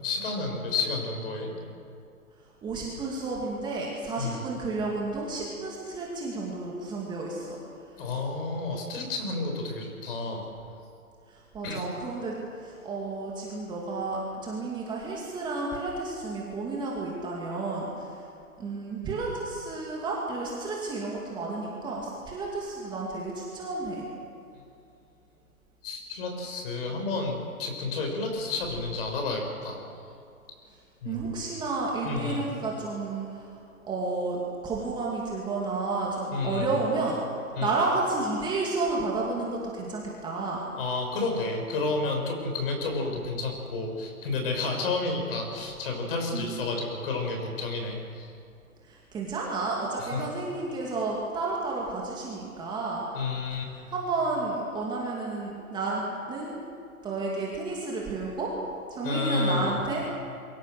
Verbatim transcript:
시간은 몇 시간 정도예요? 오십 분 수업인데 사십 분 근력 운동, 십 분 스트레칭 정도로 구성되어 있어. 아, 스트레칭 하는 것도 되게 좋다. 맞아. 그런데 어, 지금 너가 정민이가 헬스랑 필라테스 중에 고민하고 있다면 음, 필라테스가 그리고 스트레칭 이런 것도 많으니까 필라테스도 난 되게 추천해. 필라테스 한번 집 근처에 필라테스 샵 있는지 알아봐야겠다. 음, 혹시나 일대일하기가 좀 어, 거부감이 들거나 좀 음. 어려우면 음. 나랑 같이 이대일 수업을 받아보는 것도 괜찮겠다. 아, 그러게. 그러면 조금 금액적으로도 괜찮고, 근데 내가 처음이니까 잘 못할 수도 있어가지고 그런 게 걱정이네. 괜찮아. 어차피 선생님께서 따로따로 봐주시니까 음. 한번 원하면은 나는 너에게 테니스를 배우고 정민이는 음. 나한테